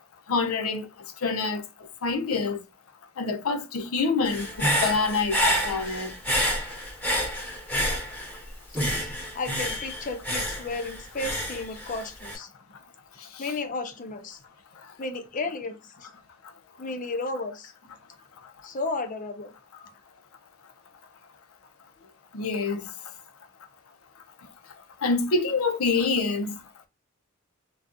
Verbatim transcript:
honoring astronauts, scientists, and the first human to colonize the planet. I can picture kids wearing space themed costumes. Mini astronauts, mini aliens, mini rovers. So adorable. Yes. And speaking of aliens,